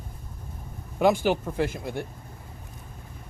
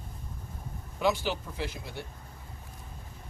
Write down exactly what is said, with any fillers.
But I'm still proficient with it.